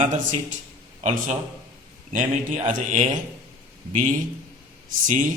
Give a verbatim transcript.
another sheet also, name it as A, B, C,